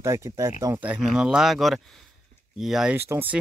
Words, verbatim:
tá aqui, tá, estão terminando lá agora. E aí estão se